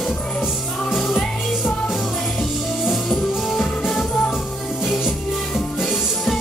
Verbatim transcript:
(no speech)